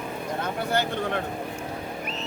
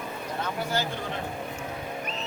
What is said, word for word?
రామప్రసాద్ కొడుకున్నాడు.